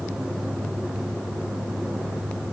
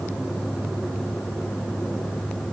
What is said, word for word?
(no speech)